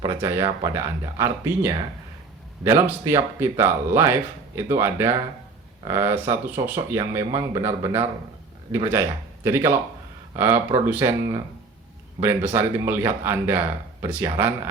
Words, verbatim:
percaya pada Anda. Artinya dalam setiap kita live itu ada uh, satu sosok yang memang benar-benar dipercaya. Jadi kalau uh, produsen brand besar itu melihat Anda bersiaran,